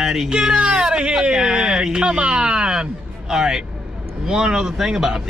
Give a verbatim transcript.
Out of here. Get out of here. Out of here. Come on. All right. One other thing about this.